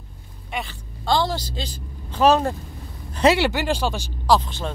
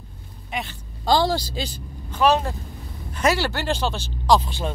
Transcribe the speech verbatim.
Echt, alles is gewoon, de hele binnenstad is afgesloten.